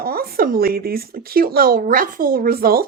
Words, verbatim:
awesomely these cute little raffle results.